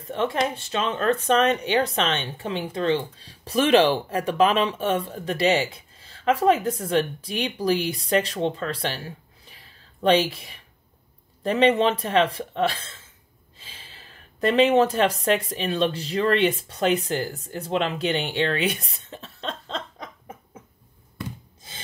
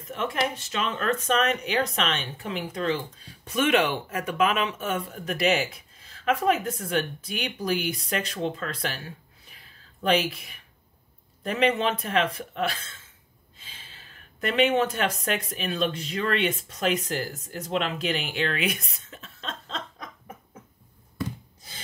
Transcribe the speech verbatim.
Okay, strong earth sign, air sign coming through. Pluto at the bottom of the deck. I feel like this is a deeply sexual person. Like, they may want to have... Uh, they may want to have sex in luxurious places, is what I'm getting, Aries.